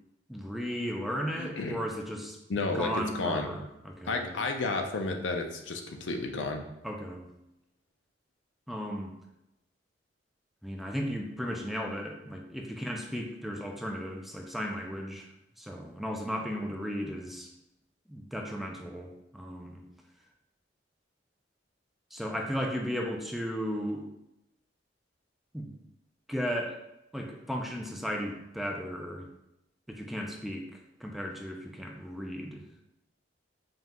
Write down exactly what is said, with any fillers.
relearn it, or is it just No, like it's gone gone. forever? Okay. I I got from it that it's just completely gone. Okay. Um, I mean, I think you pretty much nailed it. Like, if you can't speak, there's alternatives like sign language. So, and also not being able to read is detrimental. Um, so I feel like you'd be able to get like function in society better if you can't speak compared to if you can't read.